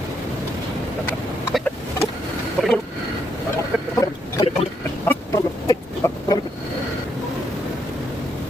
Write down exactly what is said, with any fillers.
(no speech)